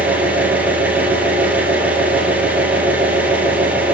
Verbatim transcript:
(no speech)